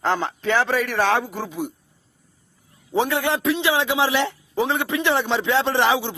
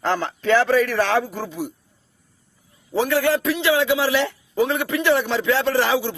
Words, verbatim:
ஆமா, paper ID ராவு group. உங்களுக்கு எல்லாம் பிஞ்ச வழக்க மாதிரில, உங்களுக்கு பிஞ்ச வழக்க மாதிரி பேப்பர் ராவு குரூப்.